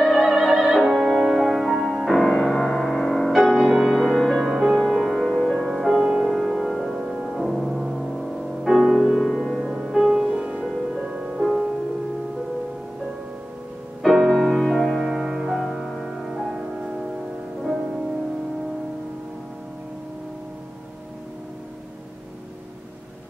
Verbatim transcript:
(no speech)